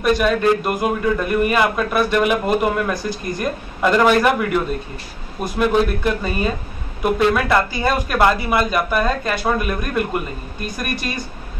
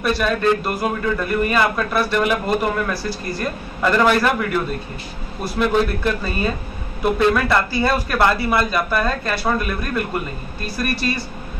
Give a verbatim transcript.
पे चाहे डेढ़ दो सौ वीडियो डली हुई है, आपका ट्रस्ट डेवलप हो तो हमें मैसेज कीजिए, अदरवाइज आप वीडियो देखिए, उसमें कोई दिक्कत नहीं है। तो पेमेंट आती है उसके बाद ही माल जाता है, कैश ऑन डिलीवरी बिल्कुल नहीं। तीसरी चीज,